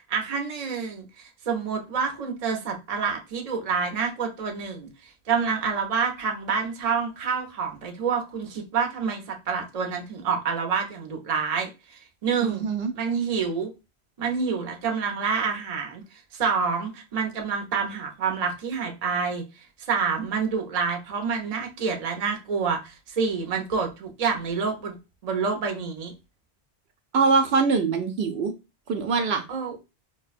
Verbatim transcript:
อ่ะขั้นหนึ่งสมมุติว่าคุณเจอสัตว์ประหลาดที่ดุร้ายน่ากลัวตัวหนึ่งกำลังอาละวาดทางบ้านช่องข้าวของไปทั่วคุณคิดว่าทำไมสัตว์ประหลาดตัวนั้นถึงออกอาละวาดอย่างดุร้ายหนึ่งอือหือมันหิวมันหิวและกำลังล่าอาหารสองมันกำลังตามหาความรักที่หายไปสามมันดุร้ายเพราะมันน่าเกลียดและน่ากลัวสี่มันโกรธทุกอย่างในโลกบนบนโลกใบนี้อ้อว่าข้อหนึ่งมันหิวคุณอ้วนล่ะเออ